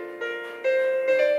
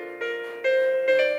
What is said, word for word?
(no speech)